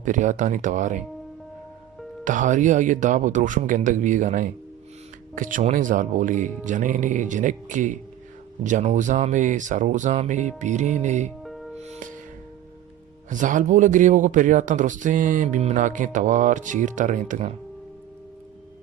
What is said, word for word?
Piryatani taware Taharia ye dab udroshum ke andak bhi ganaye कि चोने जाल बोली जने ने जिनक की जनोजा में सरोजा में पीरी ने जाल बोल गरीबों को पेरियाता दुरुस्ते बिमना के तवार चीर तर रेंतगा